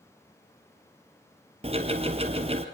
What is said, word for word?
(no speech)